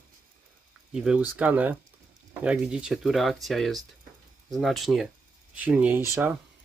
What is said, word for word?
i wyłuskane. Jak widzicie, tu reakcja jest znacznie silniejsza.